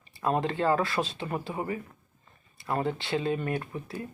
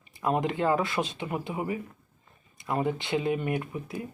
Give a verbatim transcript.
আমাদেরকে আরও সচেতন হতে হবে আমাদের ছেলে মেয়ের প্রতি।